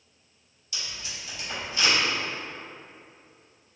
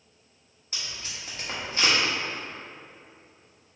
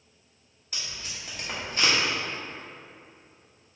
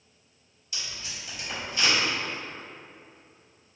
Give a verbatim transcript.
(no speech)